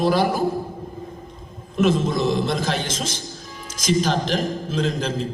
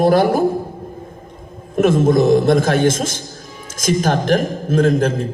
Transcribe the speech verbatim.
ኖራሉ እንደዝም ብሎ መልካ ኢየሱስ ሲታደል ምን እንደሚ